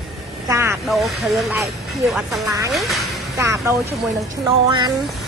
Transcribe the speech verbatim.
cả đồ thường lại nhiều ăn salad cả đồ cho mùi nắng cho non